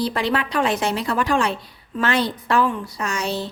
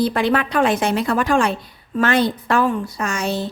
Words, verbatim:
มีปริมาตรเท่าไหร่ใส่ไหมคะว่าเท่าไหร่ไม่ต้องใส่